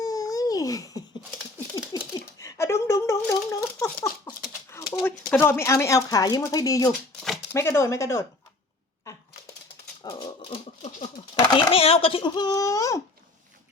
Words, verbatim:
อะดุ้งดุ้งดุ้งดุ้งดุ้งโอ้ยกระโดดไม่เอาไม่เอาขายิ่งไม่ค่อยดีอยู่ไม่กระโดดไม่กระโดดอ่ะกะทิไม่เอากะทิ